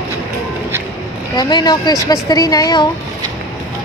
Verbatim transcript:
Kaya may no Christmas tree na yun.